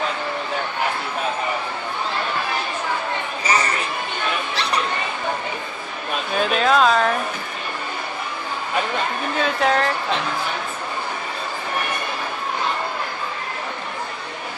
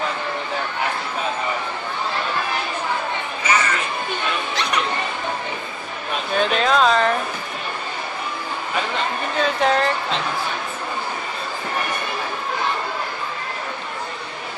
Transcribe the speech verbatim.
There they are. You can do it, Derek.